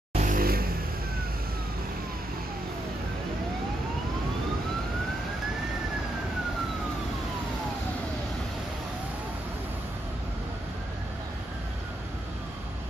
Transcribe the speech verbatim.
(no speech)